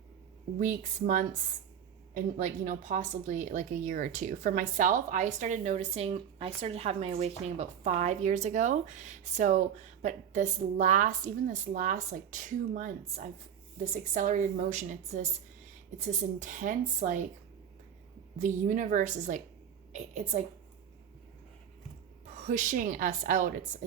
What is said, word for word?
weeks, months, and like, you know, possibly like a year or two. For myself, I started noticing, I started having my awakening about five years ago. So, but this last, even this last like two months, I've, this accelerated motion, it's this, it's this intense, like the universe is like, it's like pushing us out. It's,